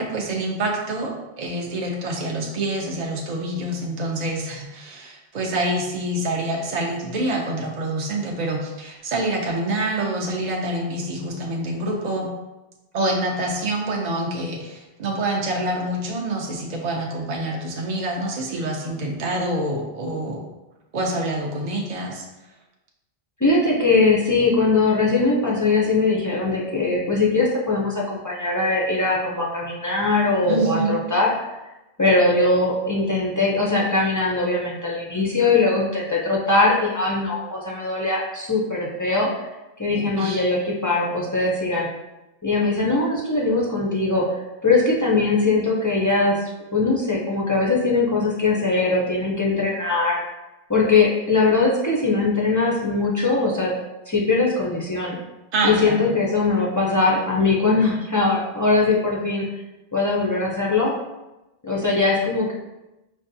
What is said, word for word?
pues el impacto es directo hacia los pies, hacia los tobillos, entonces pues ahí sí saldría, saldría contraproducente, pero salir a caminar o salir a andar en bici justamente en grupo o en natación, bueno, aunque no puedan charlar mucho, no sé si te puedan acompañar tus amigas, no sé si lo has intentado o, o, o has hablado con ellas. Fíjate que sí, cuando recién me pasó y así me dijeron de que, pues si quieres te podemos acompañar a ir a como a caminar o, o a Ujú, trotar, pero yo intenté, o sea, caminando obviamente al inicio y luego intenté trotar y ay no, o sea, me dolía súper feo que dije, no, ya yo aquí paro, ustedes sigan. Y ella me dice, no, nosotros venimos contigo, pero es que también siento que ellas, pues no sé, como que a veces tienen cosas que hacer o tienen que entrenar porque la verdad es que si no entrenas mucho, o sea, sí pierdes condición. Y Ah, siento claro. que eso me va a pasar a mí cuando ya ahora sí por fin pueda volver a hacerlo. O sea, ya es como que